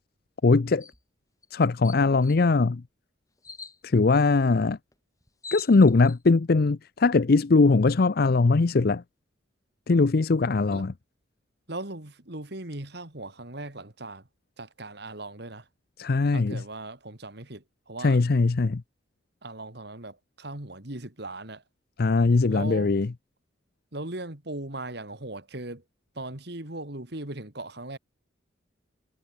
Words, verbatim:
โอ้ยเจะช็อตของอาลองนี่ก็ถือว่าก็สนุกนะเป็นเป็นถ้าเกิดอีส t บลูผมก็ชอบอาลองมากที่สุดแหละที่ลูฟี่สู้กับอาลองอ่ะแล้วลูลูฟี่มีค่าหัวครั้งแรกหลังจากจัดการอาลองด้วยนะใช่ถ้าเกิดว่าผมจำไม่ผิดเพราะว่าใช่ใช่ใช่อาลองตอนนั้นแบบค่าหัวยี่สิบล้านอ่ะอ่ายี่สิบล้านเบรีแล้วเรื่องปูมาอย่างโหดคือตอนที่พวกลูฟี่ไปถึงเกาะครั้งแรก